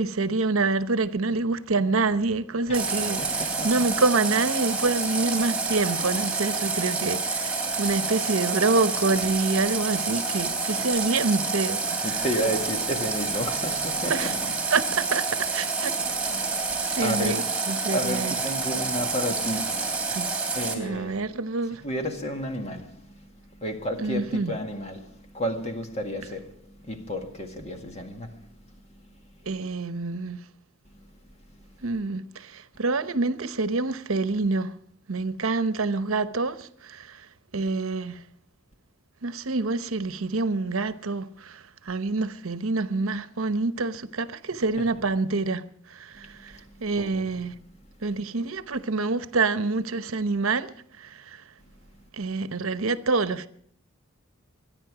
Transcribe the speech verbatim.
Sería una verdura que no le guste a nadie, cosa que no me coma nadie y pueda vivir más tiempo. No sé, yo creo que una especie de brócoli, algo así, que, que sea bien feo. Te iba a decir ese mismo. Sí, a ver, sí, a ver si tengo una para ti. Eh, a ver. Si pudieras ser un animal, o cualquier uh-huh. tipo de animal, ¿cuál te gustaría ser y por qué serías ese animal? Eh, hmm, probablemente sería un felino. Me encantan los gatos. Eh, no sé, igual si elegiría un gato habiendo felinos más bonitos, capaz que sería una pantera. Eh, lo elegiría porque me gusta mucho ese animal. Eh, en realidad todos los